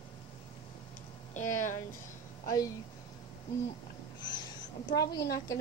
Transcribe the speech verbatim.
and I, I'm probably not gonna